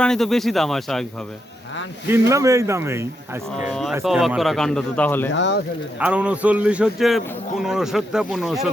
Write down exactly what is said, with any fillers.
প্রাণী তো বেশি দাম হয় স্বাভাবিকভাবে, কিনলাম এই দামেই আজকে। অবাক করা কাণ্ড তো তাহলে। আর উনচল্লিশ হচ্ছে পনেরোশো পনেরোশো